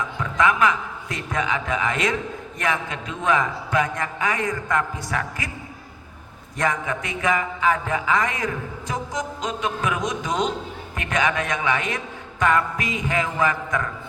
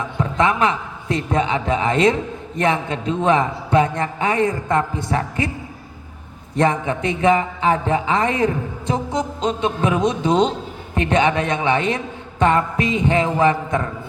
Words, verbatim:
Pertama, tidak ada air. Yang kedua, banyak air tapi sakit. Yang ketiga, ada air cukup untuk berwudu, tidak ada yang lain, tapi hewan ternak